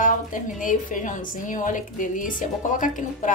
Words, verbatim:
Terminei o feijãozinho, olha que delícia. Vou colocar aqui no prato.